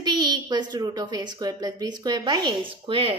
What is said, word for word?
t equals to root of a square plus b square by a square.